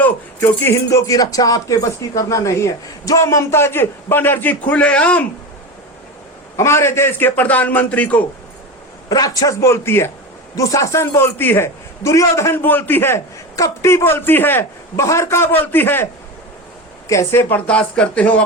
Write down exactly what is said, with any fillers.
क्योंकि हिंदुओं की रक्षा आपके बस की करना नहीं है। जो ममता जी बनर्जी खुलेआम हमारे देश के प्रधानमंत्री को राक्षस बोलती है, दुशासन बोलती है, दुर्योधन बोलती है, कपटी बोलती है, बाहर का बोलती है, कैसे बर्दाश्त करते हो?